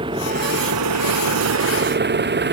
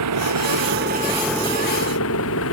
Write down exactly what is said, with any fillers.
(no speech)